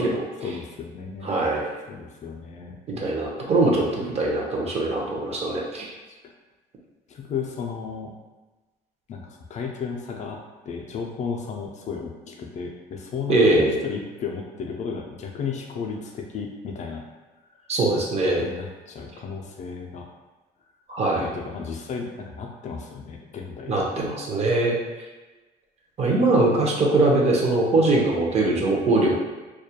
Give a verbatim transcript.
そうですよね。はい。そうですよね。みたいなところもちょっと見たいなと、面白いなと思いましたね。結局、その、なんかその階級の差があって、情報の差もすごい大きくて、でそうなって一人一票持っていることが逆に非効率的みたいな、そうですね。なっちゃう可能性が、はい。というか、まあ、実際なんかなってますよね、現代。なってますね。まあ、今の昔と比べて、その個人が持てる情報量